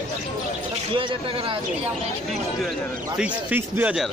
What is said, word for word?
দুই হাজার টাকা আছে, ফিক্স দুই হাজার। ফিক্স ফিক্স দুই হাজার।